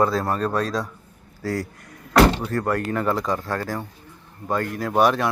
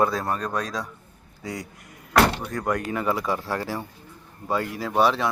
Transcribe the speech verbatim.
ਪਰ ਦੇਵਾਂਗੇ ਬਾਈ ਦਾ, ਤੇ ਤੁਸੀਂ ਬਾਈ ਜੀ ਨਾਲ ਗੱਲ ਕਰ ਸਕਦੇ ਹੋ। ਬਾਈ ਜੀ ਨੇ ਬਾਹਰ ਜਾਣਾ